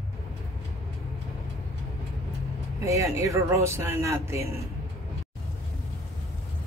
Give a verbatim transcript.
Ayan, i-roast na natin.